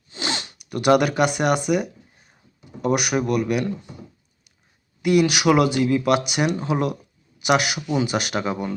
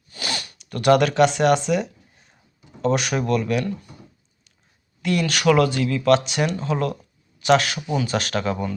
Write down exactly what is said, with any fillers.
তো যাদের কাছে আছে অবশ্যই বলবেন। তিন ষোলো জিবি পাচ্ছেন হলো চারশো পঞ্চাশ টাকা বন্ধু।